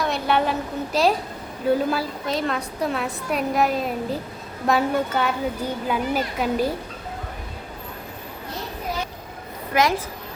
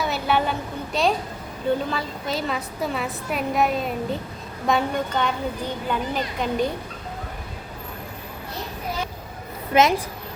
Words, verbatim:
వెళ్ళాలనుకుంటే లులు మాల్కి పోయి మస్తు మస్తు ఎంజాయ్ చేయండి. బండ్లు, కార్లు, జీప్లు అన్నీ ఎక్కండి. ఫ్రెండ్స్,